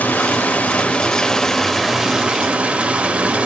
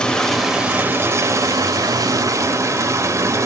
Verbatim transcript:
(no speech)